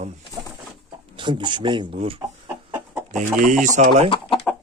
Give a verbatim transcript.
Düşmeyin, dur. Dengeyi iyi sağlayın.